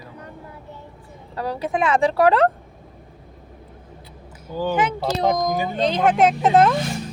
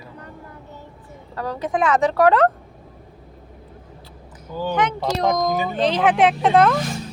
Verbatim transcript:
আমাকে তাহলে আদর করো। Thank you. এই হাতে একটা দাও।